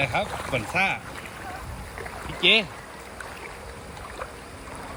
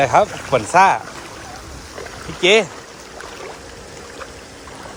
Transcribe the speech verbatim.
ครับฝนซ่าพี่เก๋